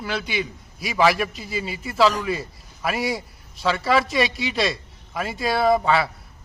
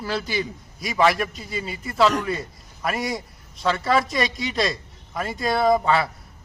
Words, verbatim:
मिळतील ही भाजपची जी नीती चालवली आहे आणि सरकारची एक कीट आहे आणि ते